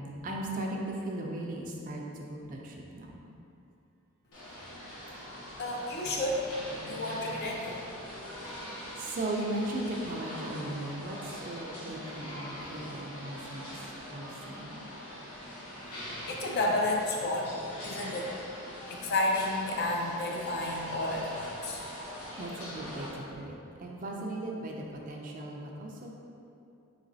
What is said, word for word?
I'm starting to feel really inspired to book the trip now. Uh, you should. You won't regret it. So you mentioned technology earlier. What's your take on A I in It's a double-edged sword, isn't it? Exciting and terrifying all at once. That's a good way to put it. I'm fascinated by the potential, but also